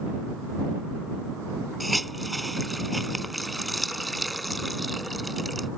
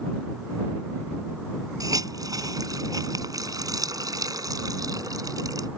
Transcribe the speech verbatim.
(no speech)